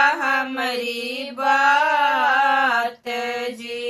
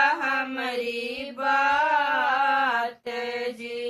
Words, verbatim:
हमारी बात जी।